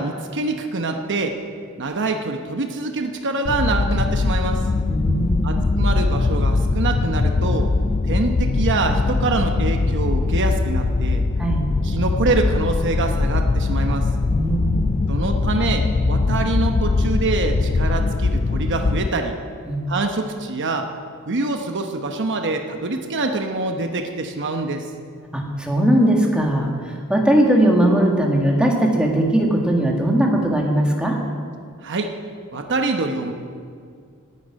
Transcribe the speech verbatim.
見つけにくくなって長い距離飛び続ける力がなくなってしまいます。集まる場所が少なくなると天敵や人からの影響を受けやすくなって、はい、生き残れる可能性が下がってしまいます。そのため渡りの途中で力尽きる鳥が増えたり、繁殖地や冬を過ごす場所までたどり着けない鳥も出てきてしまうんです。あ、そうなんですか。渡り鳥を守るために私たちができることにはどんなことがありますか？はい、渡り鳥を